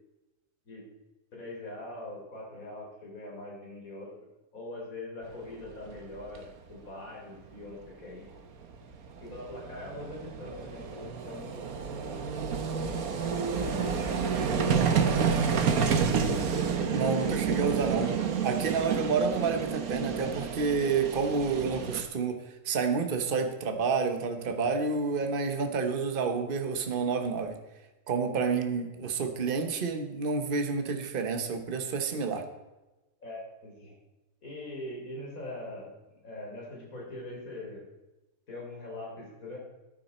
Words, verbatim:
de três real, quatro real que você ganha mais em um e outro. Ou às vezes a corrida tá melhor no bairro em si, onde você quer ir. E lá pra cá é a longa distância, né? Não, nunca cheguei a usar não. Aqui na onde eu moro não vale muito a pena, até porque como eu não costumo sair muito, é só ir pro trabalho, voltar do trabalho, é mais vantajoso usar Uber ou se não noventa e nove. Como para mim, eu sou cliente, não vejo muita diferença, o preço é similar. É, sim. E, e nessa, é, nessa de porteiro aí, você tem algum relato estranho?